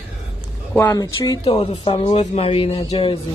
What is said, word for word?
Kwame three thousand from Rosemary, New Jersey.